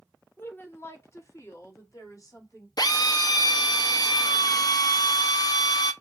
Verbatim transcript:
Women like to feel that there is something